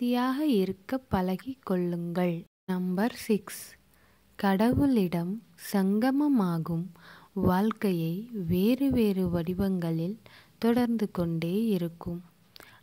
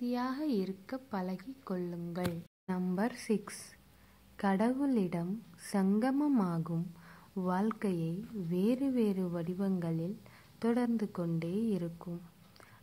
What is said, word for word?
பக்தியாக இருக்க பழகிக் கொள்ளுங்கள். நம்பர் சிக்ஸ், கடவுளிடம் சங்கமமாகும் வாழ்க்கையை வேறு வேறு வடிவங்களில் தொடர்ந்து கொண்டே இருக்கும்.